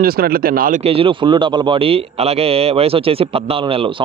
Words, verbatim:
చూసుకున్నట్లయితే నాలుగు కేజీలు ఫుల్ డబల్ బాడీ, అలాగే వయసు వచ్చేసి పద్నాలుగు నెలలు.